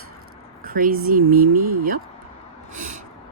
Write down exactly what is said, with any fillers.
Crazy Mimi, yep.